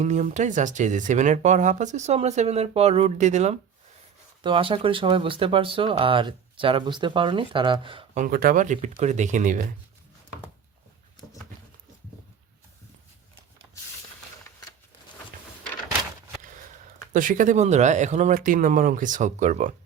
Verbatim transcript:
এই নিয়মটাই জাস্ট এই যে সেভেনের পাওয়ার হাফ আছে, সো আমরা সেভেনের পাওয়ার রুট দিয়ে দিলাম। তো আশা করি সবাই বুঝতে পারছো, আর যারা বুঝতে পারোনি তারা অঙ্কটা আবার রিপিট করে দেখে নিবে। তো শিক্ষার্থী বন্ধুরা, এখন আমরা তিন নম্বর অঙ্কে সলভ করব।